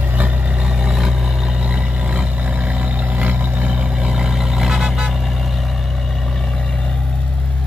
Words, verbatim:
(no speech)